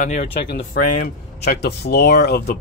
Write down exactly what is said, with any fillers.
Down here checking the frame, check the floor of the